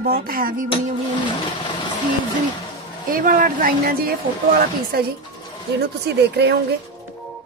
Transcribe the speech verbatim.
बहुत हैवी बनी हुई स्लीव्स भी। ये वाला डिजाइन है जी, ये फोटो वाला पीस है जी, जिन्हों तुसी देख रहे होंगे।